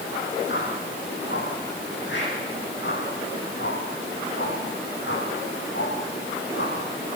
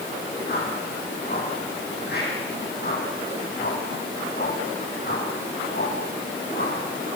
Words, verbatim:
(no speech)